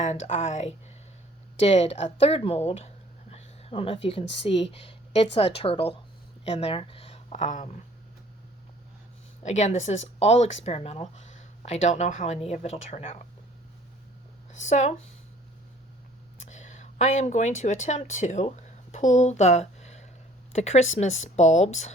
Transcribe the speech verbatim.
And I did a third mold. I don't know if you can see, it's a turtle in there. Um, again, this is all experimental. I don't know how any of it will turn out. So I am going to attempt to pull the the Christmas bulbs